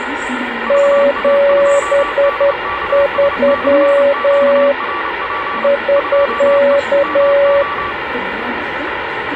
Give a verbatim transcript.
(no speech)